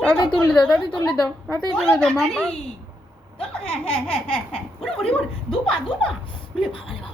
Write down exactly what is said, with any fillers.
তাড়াতাড়ি তুলে দাও, তাড়াতাড়ি তুলে দাও, তাড়াতাড়ি তুলে দাও মামা। হ্যাঁ হ্যাঁ হ্যাঁ হ্যাঁ হ্যাঁ, ওরে ওরে ওরে, দুপা দুপা, ওরে বাবা রে বাবা।